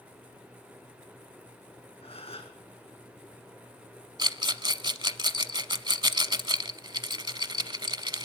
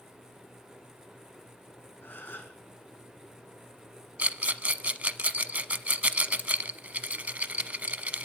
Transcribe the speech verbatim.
(no speech)